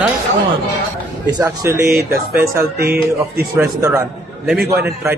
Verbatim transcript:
Nice one. It's actually the specialty of this restaurant. Let me go ahead and try.